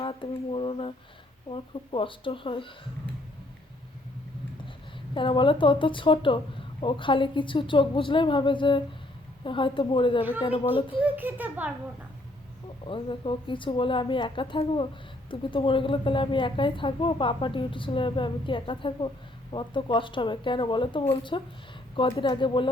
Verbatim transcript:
তুমি মরো না, আমার খুব কষ্ট হয়। কেন বলো তো, ও তো ছোট, ও খালি কিছু চোখ বুঝলেই ভাবে যে হয়তো মরে যাবে। কেন বলো তো, খেতে পারবো না। ও দেখো কিছু বলে আমি একা থাকবো, তুমি তো মরে গেলে তাহলে আমি একাই থাকবো, পাপা ডিউটি চলে যাবে, আমি কি একা থাকবো? আমার তো কষ্ট হবে। কেন বলো তো বলছো, কদিন আগে বললাম